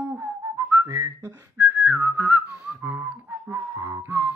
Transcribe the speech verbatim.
(no speech)